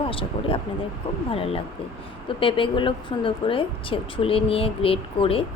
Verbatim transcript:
আশা করি আপনাদের খুব ভালো লাগবে। তো পেঁপেগুলো সুন্দর করে ছুলে নিয়ে গ্রেট করে